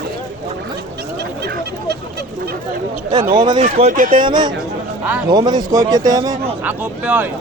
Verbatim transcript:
ఏ no మీద తీసుకో కేతే ఆమె నో మీద తీసుకో కేతే ఆమె ఆ కొప్పే